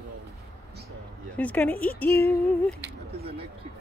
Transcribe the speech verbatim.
She's gonna eat you.